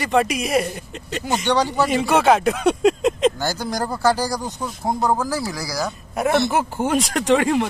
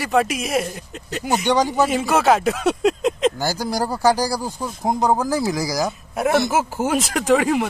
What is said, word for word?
Party है मुद्दे वाली पार्टी, इनको काटो। नहीं तो मेरे को काटेगा तो उसको खून बराबर नहीं मिलेगा यार। अरे उनको खून से थोड़ी